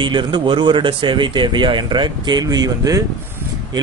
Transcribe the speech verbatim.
இருந்து ஒரு வருட சேவை தேவையா என்ற கேள்வி வந்து